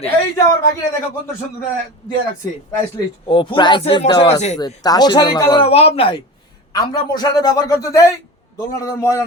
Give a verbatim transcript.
এই যে আমার বাকিটা দেখো কত সুন্দর দিয়ে রাখছে প্রাইস লিস্ট ও প্রাইস দেওয়া আছে মশারি কালার অভাব নাই আমরা মশারি ব্যবহার করতে দেই দোলনাটার ময়লা